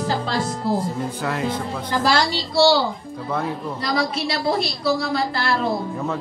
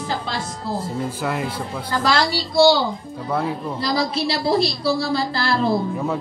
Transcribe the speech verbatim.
sa Pasko. Sa mensahe sa Pasko. Tabangi ko. Tabangi ko. Nga magkinabuhi ko nga matarong.